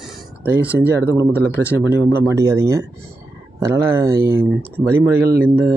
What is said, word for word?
தயவு செஞ்சு அடுத்த குடும்பத்தில் பிரச்சனை பண்ணி நம்மள மாட்டிக்காதீங்க. அதனால் வழிமுறைகள் இந்த